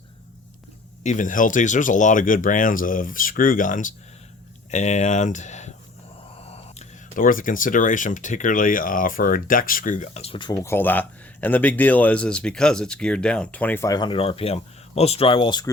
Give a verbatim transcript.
even Hilti's. There's a lot of good brands of screw guns, and they're worth a consideration, particularly uh, for deck screw guns, which we'll call that. And the big deal is, is because it's geared down, twenty-five hundred R P M. Most drywall screw